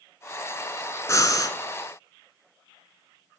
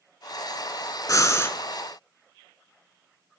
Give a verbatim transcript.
(no speech)